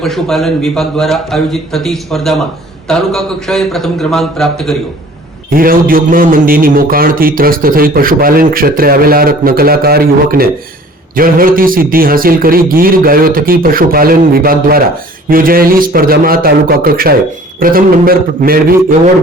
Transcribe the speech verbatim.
પશુપાલન વિભાગ દ્વારા આયોજિત થતી સ્પર્ધામાં તાલુકા કક્ષાએ પ્રથમ ક્રમાંક પ્રાપ્ત કર્યો. હીરા ઉદ્યોગમાં મંદીની મોકાણથી ત્રસ્ત થઈ પશુપાલન ક્ષેત્રે આવેલા રત્ન કલાકાર યુવકને જળહળતી સિદ્ધિ હાંસિલ કરી ગીર ગાયો થકી પશુપાલન વિભાગ દ્વારા યોજાયેલી સ્પર્ધામાં તાલુકા કક્ષાએ પ્રથમ નંબર મેળવી એવોર્ડ